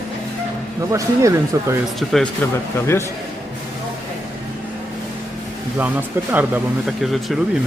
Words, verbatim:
No właśnie nie wiem co to jest, czy to jest krewetka, wiesz? Dla nas petarda, bo my takie rzeczy lubimy.